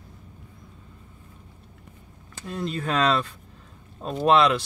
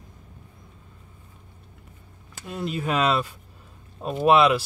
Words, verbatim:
And you have a lot of